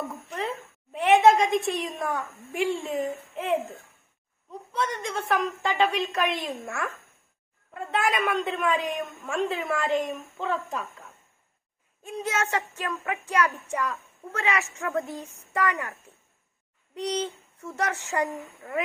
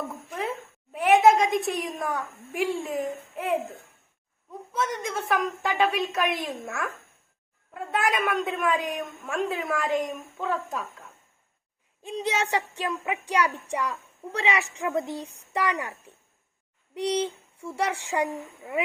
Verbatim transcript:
വകുപ്പ് ഭേദഗതി ചെയ്യുന്ന ബില്ല് ഏത്? മുപ്പത് ദിവസം തടവിൽ കഴിയുന്ന പ്രധാനമന്ത്രിമാരെയും മന്ത്രിമാരെയും പുറത്താക്കാം. ഇന്ത്യ സഖ്യം പ്രഖ്യാപിച്ച ഉപരാഷ്ട്രപതി സ്ഥാനാർത്ഥി ബി സുദർശൻ